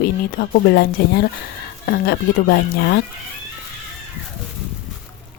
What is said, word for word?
Ini tuh aku belanjanya nggak begitu banyak,